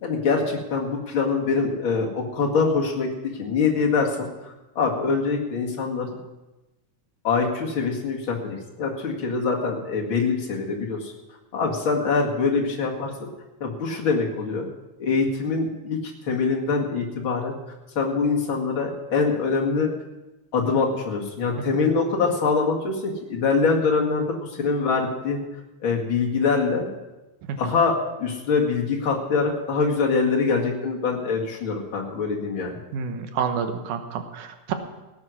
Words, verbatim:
Yani, gerçekten bu planın benim, eee, o kadar hoşuma gitti ki. Niye diye dersen, abi öncelikle insanların I Q seviyesini yükselteceksin. Ya, Türkiye'de zaten, eee, belli bir seviyede biliyorsun. Abi sen eğer böyle bir şey yaparsan, ya, bu şu demek oluyor: eğitimin ilk temelinden itibaren sen bu insanlara en önemli adım atmış oluyorsun. Yani temelini o kadar sağlam atıyorsun ki ilerleyen dönemlerde bu senin verdiğin, eee, bilgilerle Hı hı. daha üstüne bilgi katlayarak daha güzel yerlere geleceklerini ben, eee, düşünüyorum kanka, böyle diyeyim yani. Hımm, anladım kankam.